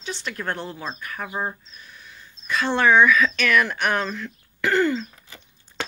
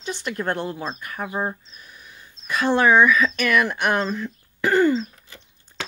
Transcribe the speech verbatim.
just to give it a little more cover color. And um,